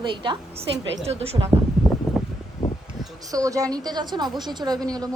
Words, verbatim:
এইটা same price চোদ্দোশো টাকা। সো যারা নিতে যাচ্ছেন অবশ্যই চলে আসবেন।